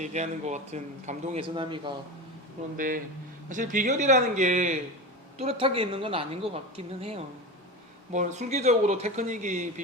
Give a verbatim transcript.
얘기하는 것 같은 감동의 쓰나미가. 그런데 사실 비결이라는 게 뚜렷하게 있는 건 아닌 것 같기는 해요. 뭐 술기적으로 테크닉이